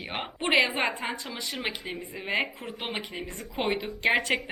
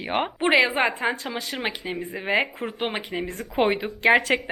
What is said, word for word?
Buraya zaten çamaşır makinemizi ve kurutma makinemizi koyduk. Gerçekten